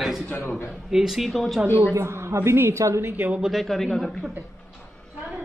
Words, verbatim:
AC चालू हो गया? एसी तो चालू हो गया, अभी नहीं चालू नहीं किया, वो बताए करेगा करके।